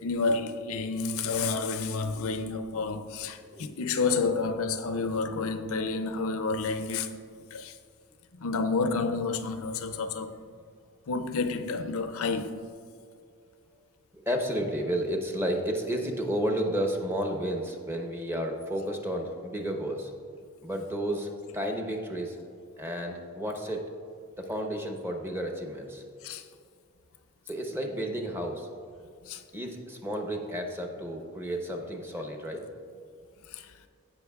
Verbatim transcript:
when you are laying down or when you are going up, um, it, it shows our confidence how you are going daily and how you are laying it. And the more confidence version of yourself also would get it under high. Absolutely. Well, it's like it's easy to overlook the small wins when we are focused on bigger goals. But those tiny victories and what set the foundation for bigger achievements. So it's like building a house. Each small brick adds up to create something solid, right?